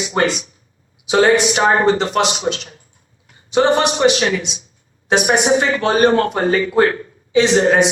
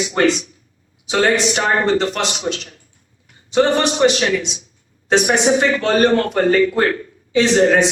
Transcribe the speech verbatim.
quiz. So let's start with the first question. So the first question is, the specific volume of a liquid is a